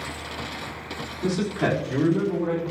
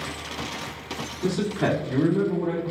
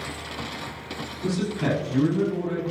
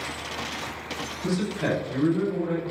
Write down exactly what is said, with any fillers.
This is Pat. You remember what I